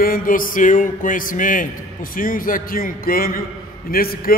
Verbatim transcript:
o seu conhecimento. Possuímos aqui um câmbio e nesse câmbio